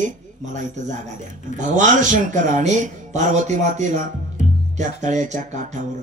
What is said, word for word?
मला इथं जागा द्या. भगवान शंकराने पार्वती मातेला त्या तळ्याच्या काठावर